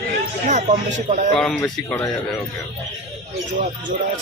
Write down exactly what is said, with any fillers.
না কম বেশি করা যাবে কম বেশি করা যাবে ওকে ওকে এই জোড়া জোড়া